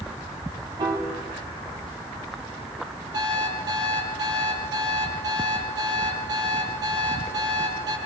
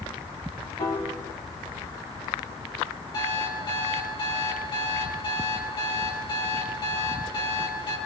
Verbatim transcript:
(no speech)